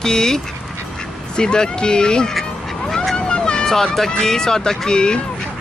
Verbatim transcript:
Ducky. See Ducky. Saw Ducky, saw Ducky.